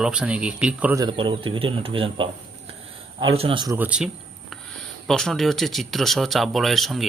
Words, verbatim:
অপশানে গিয়ে ক্লিক করো যাতে পরবর্তী ভিডিও নোটিফিকেশন পাও। আলোচনা শুরু করছি। প্রশ্নটি হচ্ছে চিত্রসহ চাপ বলয়ের সঙ্গে